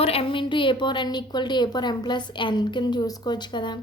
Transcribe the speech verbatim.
Power M into A power N equal to A power M plus ఎన్ కింద చూసుకోవచ్చు కదా.